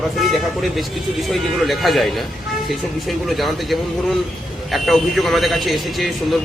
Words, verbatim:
সরাসরি দেখা করে বেশ কিছু বিষয় যেগুলো লেখা যায় না সেই সব বিষয়গুলো জানাতে, যেমন ধরুন একটা অভিযোগ আমাদের কাছে এসেছে সুন্দর